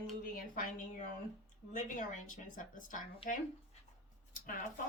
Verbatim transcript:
moving and finding your own living arrangements at this time, okay? Uh,